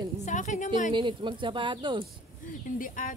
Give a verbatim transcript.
Sa akin naman. fifteen minutes magsapatos. Hindi at